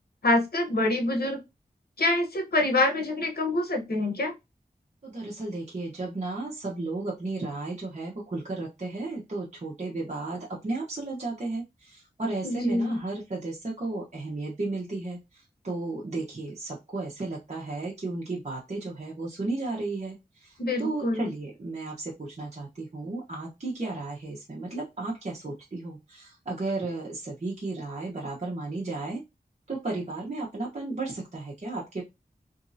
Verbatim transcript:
खासकर बड़ी-बुजुर्ग, क्या इससे परिवार में झगड़े कम हो सकते हैं क्या? तो दरअसल देखिए, जब ना सब लोग अपनी राय जो है वो खुलकर रखते हैं तो छोटे विवाद अपने आप सुलझ जाते हैं। और ऐसे जी। में ना हर सदस्य को अहमियत भी मिलती है। तो देखिए, सबको ऐसे लगता है कि उनकी बातें जो है वो सुनी जा रही है। तो बिल्कुल। चलिए, मैं आपसे पूछना चाहती हूँ, आपकी क्या राय है इसमें? मतलब आप क्या सोचती हो? अगर सभी की राय बराबर मानी जाए तो परिवार में अपनापन बढ़ सकता है क्या आपके?